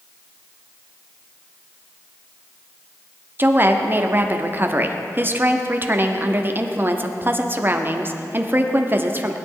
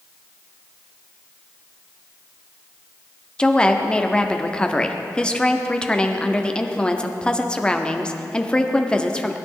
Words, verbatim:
Doeg made a rapid recovery, his strength returning under the influence of pleasant surroundings and frequent visits from